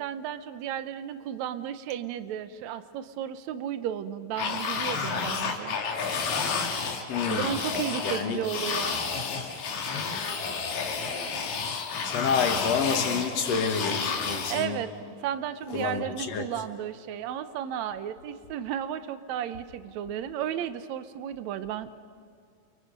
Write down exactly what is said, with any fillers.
Senden çok diğerlerinin kullandığı şey nedir? Aslında sorusu buydu onun. Ben bunu biliyordum. Bana çok ilgi çekici oluyor. Sana ait o ama senin hiç söylemediğin. Evet. Senden çok diğerlerinin kullandığı şey ama sana ait. İsim ama çok daha ilgi çekici oluyor değil mi? Öyleydi. Sorusu buydu bu arada. Ben